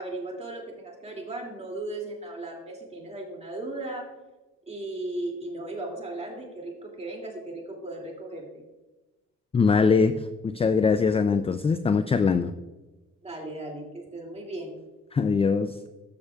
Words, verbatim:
averigua todo lo que tengas que averiguar, no dudes en hablarme si tienes alguna duda y, y no, y vamos hablando y qué rico que vengas y qué rico poder recogerte. Vale, muchas gracias, Ana. Entonces estamos charlando. Dale, dale, que estés muy bien. Adiós.